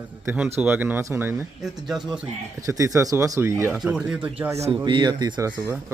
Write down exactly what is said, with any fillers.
ਤੇ ਹੁਣ ਸੂਆ ਕਿੰਨਾ ਸੋਣਾ ਇਹਨੇ? ਇਹ ਤੀਜਾ ਸੂਆ ਸੂਈ ਹੈ। ਅੱਛਾ ਤੀਸਰਾ ਸੂਆ ਸੂਈ ਆ। ਝੋਟ ਦੇ ਦੂਜਾ ਜਾਂ ਸੂਪੀ ਆ ਤੀਸਰਾ ਸੂਆ।